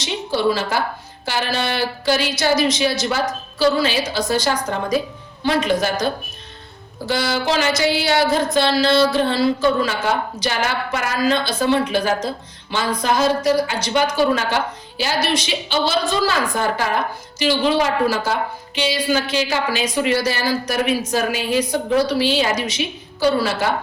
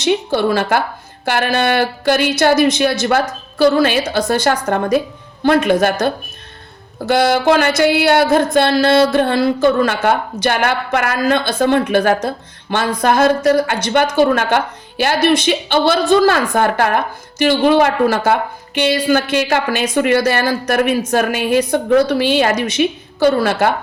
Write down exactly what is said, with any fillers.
करू नका, कारण करीच्या दिवशी अजिबात करू नयेत असं शास्त्रामध्ये म्हटलं जातं. ग कोणाच्याही घरचं अन्न ग्रहण करू नका, ज्याला परान्न असं म्हटलं जातं. मांसाहार तर अजिबात करू नका. या दिवशी आवर्जून मांसाहार टाळा. तिळगुळ वाटू नका. केस नखे कापणे, सूर्योदयानंतर विंचरणे हे सगळं तुम्ही या दिवशी करू नका.